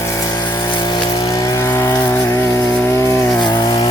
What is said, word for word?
(no speech)